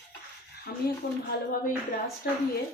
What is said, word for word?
আমি এখন ভালোভাবে এই ব্রাশটা দিয়ে